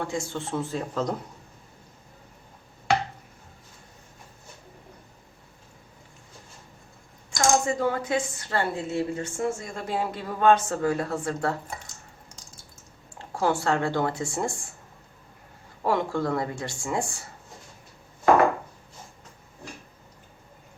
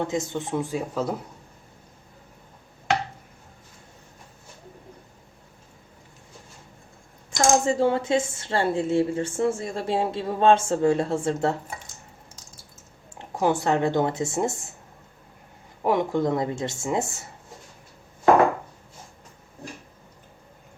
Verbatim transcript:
Domates sosumuzu yapalım. Taze domates rendeleyebilirsiniz ya da benim gibi varsa böyle hazırda konserve domatesiniz, onu kullanabilirsiniz.